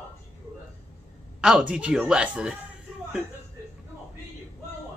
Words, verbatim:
I'll teach you a lesson.